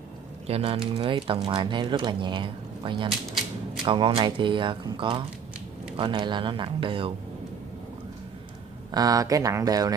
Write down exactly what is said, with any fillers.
cho nên cái tầng ngoài thấy rất là nhẹ, quay nhanh. Còn con này thì không có, con này là nó nặng đều. À, cái nặng đều này